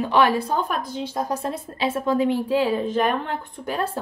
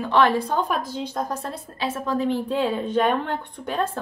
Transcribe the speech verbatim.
Olha, só o fato de a gente estar passando essa pandemia inteira já é uma superação.